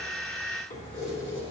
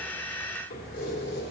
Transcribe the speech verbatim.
(no speech)